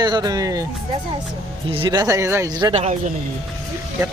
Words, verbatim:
তুমি হিজিৰা চাইছা হিজিৰা দেখাইছা নেকি